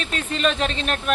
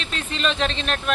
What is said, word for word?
టీపీసీలో జరిగినటువంటి